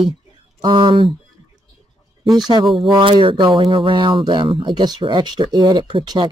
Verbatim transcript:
Um, these have a wire going around them, I guess for extra added protection.